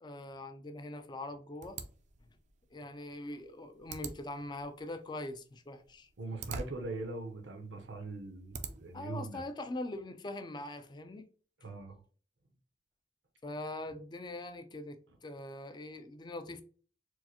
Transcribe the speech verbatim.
آه عندنا هنا في العرب جوه، يعني امي بتتعامل معايا وكده كويس مش وحش. ومصلحته قليلة وبتعمل بأسعار ال- ايوه اليوم ده. مصلحته احنا اللي بنتفاهم معاه، فاهمني. اه. فالدنيا يعني كانت آه ايه الدنيا لطيفة.